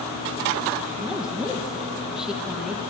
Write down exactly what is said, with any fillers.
"No, no," she cried.